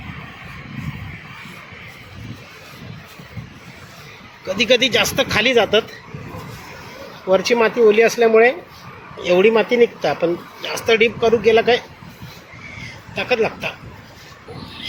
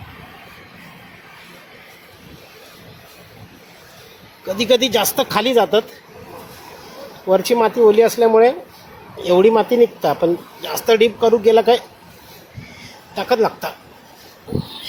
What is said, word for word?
कधी कधी जास्त खाली जातात, वरची माती ओली असल्यामुळे एवढी माती निघता, पण जास्त डीप करू गेला काय ताकद लागता.